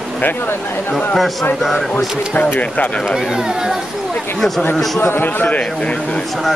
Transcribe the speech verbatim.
Eh? Non possono dare questo spazio. Io sono riuscito a portare un rivoluzionario.